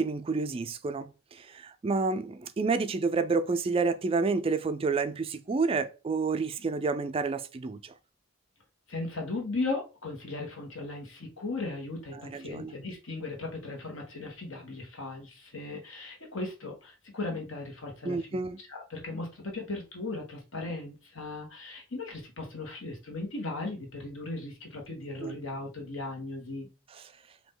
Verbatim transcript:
mi incuriosiscono. Ma mm, i medici dovrebbero consigliare attivamente le fonti online più sicure o rischiano di aumentare la sfiducia? Senza dubbio, consigliare fonti online sicure aiuta i Hai pazienti ragione. a distinguere proprio tra informazioni affidabili e false e questo sicuramente rinforza la Mhm. fiducia perché mostra proprio apertura, trasparenza. Inoltre si possono offrire strumenti validi per ridurre il rischio proprio di errori di autodiagnosi.